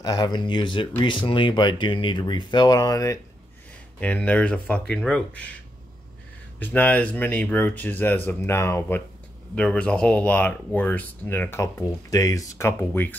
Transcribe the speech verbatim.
I haven't used it recently, but I do need to refill it on it. And there's a fucking roach. There's not as many roaches as of now, but there was a whole lot worse than a couple days, couple weeks